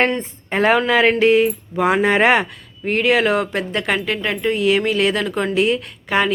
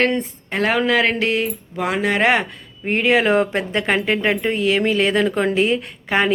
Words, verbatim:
Friends ఎలా ఉన్నారండి? బాగున్నారా? వీడియోలో పెద్ద కంటెంట్ అంటూ ఏమీ లేదనుకోండి, కానీ